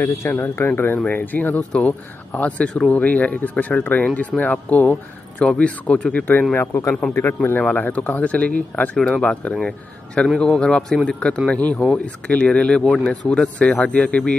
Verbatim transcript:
मेरे channel train train में। जी हाँ दोस्तों, आज से शुरू हो गई है एक स्पेशल ट्रेन जिसमें आपको चौबीस कोचों की ट्रेन में आपको कंफर्म टिकट मिलने वाला है। तो कहाँ से चलेगी आज की वीडियो में बात करेंगे। श्रमिकों को घर वापसी में दिक्कत नहीं हो इसके लिए रेलवे बोर्ड ने सूरत से हटिया के बीच